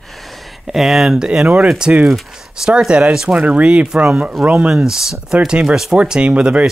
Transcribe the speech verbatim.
And in order to start that, I just wanted to read from Romans thirteen, verse fourteen, with a very